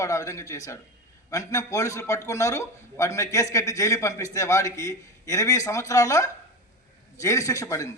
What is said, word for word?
వాడు ఆ విధంగా చేశాడు. వెంటనే పోలీసులు పట్టుకున్నారు, వాడి మీద కేసు కట్టి జైలుకి పంపిస్తే వాడికి ఇరవై సంవత్సరాల జైలు శిక్ష పడింది.